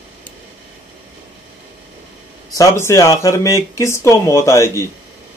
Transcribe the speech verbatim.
सबसे आखिर में किसको मौत आएगी?